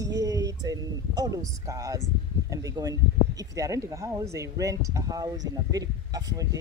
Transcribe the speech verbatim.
eight and all those cars, and they go in. If they are renting a house, they rent a house in a very affluent